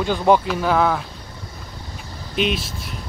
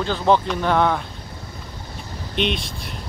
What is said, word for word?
We're just walking uh, east